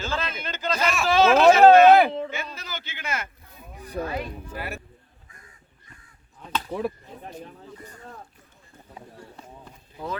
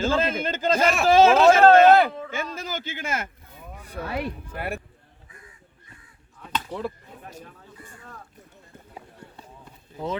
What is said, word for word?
എന്ത് നോക്കിക്കണേ കൊടു